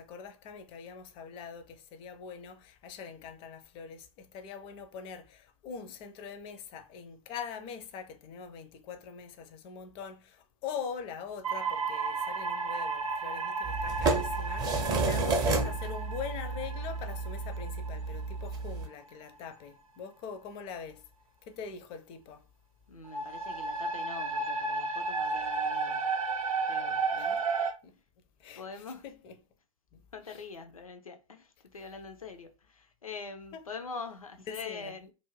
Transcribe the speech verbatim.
¿Acordás, Cami, que habíamos hablado que sería bueno, a ella le encantan las flores, estaría bueno poner un centro de mesa en cada mesa, que tenemos veinticuatro mesas, es un montón, o la otra, porque salen un huevo las flores, viste que están carísimas, hacer un buen arreglo para su mesa principal, pero tipo jungla, que la tape. ¿Vos cómo, cómo la ves? ¿Qué te dijo el tipo? Me parece que la tape no, porque para la foto va a quedar medio feo, ¿no? ¿Podemos? No te rías, Florencia, te estoy hablando en serio. Eh, podemos hacer